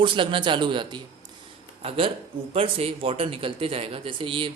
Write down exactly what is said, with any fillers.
Force लगना चालू हो जाती है। अगर ऊपर से वाटर निकलते जाएगा, जैसे ये